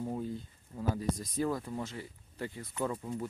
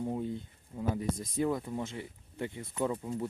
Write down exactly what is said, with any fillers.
Тому і вона десь засіла, то може так як з коропом буде.